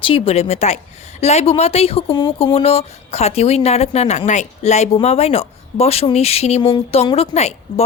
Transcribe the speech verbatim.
चिबुरे मेताय लाइबुमातै हुकुमु कुमुनो खातिउइ नारकना नांनाय लाइबुमा बायनो बसंनि सिनिमुं तंग्रकनाय